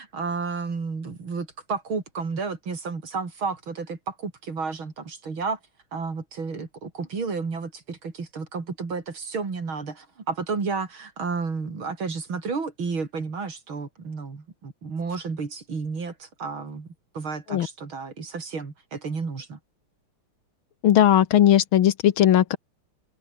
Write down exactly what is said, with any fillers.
ам, вот к покупкам, да, вот мне сам, сам факт вот этой покупки важен, там, что я а, вот э, ку- купила, и у меня вот теперь каких-то, вот как будто бы это все мне надо. А потом я, а, опять же, смотрю и понимаю, что, ну, м- может быть и нет, а бывает так, что да, и совсем это не нужно. Да, конечно, действительно,